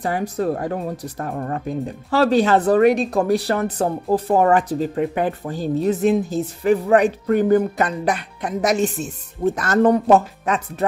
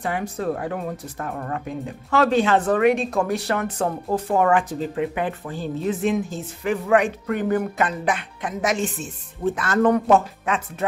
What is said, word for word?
time, so I don't want to start unwrapping them. Hubby has already commissioned some ofora to be prepared for him using his favorite premium kanda, kandalisis with anumpo, that's dry